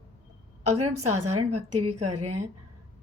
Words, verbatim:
अगर हम साधारण भक्ति भी कर रहे हैं